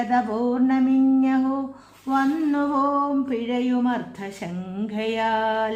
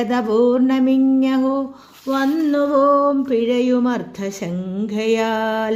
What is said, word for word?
പൗർണമിഞ്ഞഹോ വന്നുവോം പിഴയുമർത്ഥശങ്കയാൽ